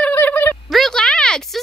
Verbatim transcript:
Relax.